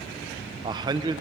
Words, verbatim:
A hundred